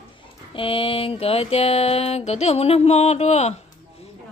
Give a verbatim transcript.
em gọi cho gọi từ muốn nó mo đua